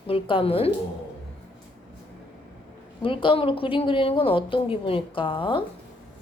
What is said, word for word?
물감은? 어. 물감으로 그림 그리는 건 어떤 기분일까?